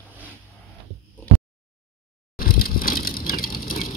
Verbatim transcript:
(no speech)